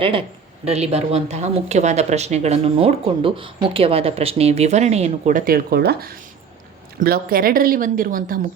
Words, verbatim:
ಎರಡರಲ್ಲಿ ಬರುವಂತಹ ಮುಖ್ಯವಾದ ಪ್ರಶ್ನೆಗಳನ್ನು ನೋಡಿಕೊಂಡು ಮುಖ್ಯವಾದ ಪ್ರಶ್ನೆಯ ವಿವರಣೆಯನ್ನು ಕೂಡ ತಿಳ್ಕೊಳ್ಳುವ. ಬ್ಲಾಕ್ ಎರಡರಲ್ಲಿ ಬಂದಿರುವಂತಹ